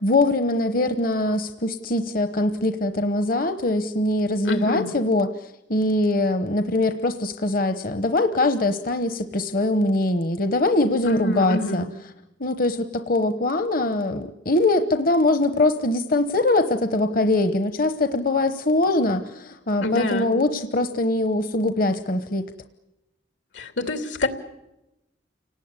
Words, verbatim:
Вовремя, наверно, спустить, э, конфликт на тормоза, то есть не развивать Мгм. его и, например, просто сказать: "Давай каждый останется при своем мнении" или "Давай не будем Мгм, ругаться". мгм. Ну, то есть вот такого плана. Или тогда можно просто дистанцироваться от этого коллеги, но часто это бывает сложно, а, поэтому Да. лучше просто не усугублять конфликт. Ну, то есть ска